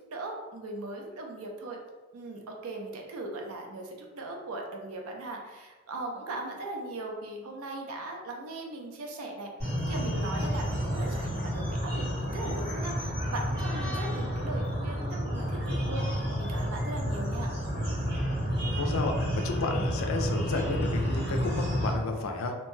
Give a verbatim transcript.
đỡ người mới, đồng nghiệp thôi. Ừm, ô kê, mình sẽ thử, gọi là, nhờ sự giúp đỡ của đồng nghiệp bạn ha. Ờ, cũng cảm ơn bạn rất là nhiều vì hôm nay đã lắng nghe mình chia sẻ này, cũng như là mình nói ra là cái công việc giải trí ban đầu cái áp lực của mình rất là lớn nha. Bạn cũng cho mình rất là nhiều cái lời khuyên rất là thiết thực luôn. Mình cảm ơn bạn rất là nhiều nha. Không sao ạ. Và chúc bạn là sẽ sớm giải quyết được cái những cái khúc mắc của bạn đang gặp phải ha.